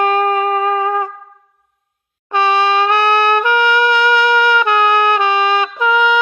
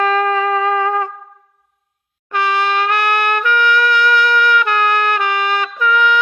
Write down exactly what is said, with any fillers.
(no speech)